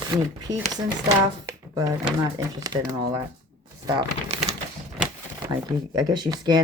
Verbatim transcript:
sneak peeks and stuff, but I'm not interested in all that stuff. Like you, I guess you scan